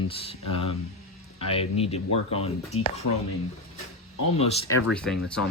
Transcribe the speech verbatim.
And um, I need to work on dechroming almost everything that's on